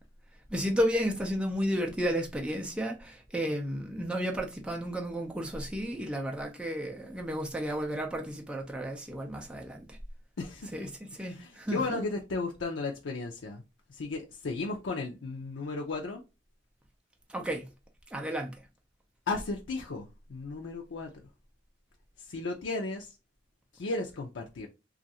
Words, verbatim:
Me siento bien, está siendo muy divertida la experiencia. Eh, no había participado nunca en un concurso así y la verdad que, que me gustaría volver a participar otra vez, igual más adelante. Sí, sí, sí. Qué bueno que te esté gustando la experiencia. Así que seguimos con el número cuatro. Ok, adelante. Acertijo número cuatro. Si lo tienes, quieres compartir.